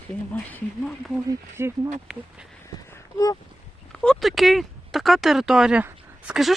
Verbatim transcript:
Сіма, сіма будь, сіма будь. О, от такий, така територія. Скажи,